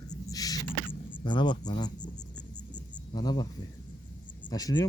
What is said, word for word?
Bana bak bana. Bana bak be. Kaşınıyor mu?